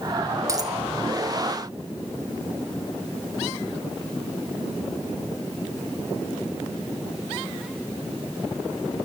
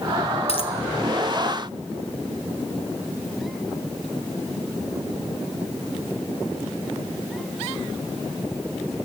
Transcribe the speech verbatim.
(no speech)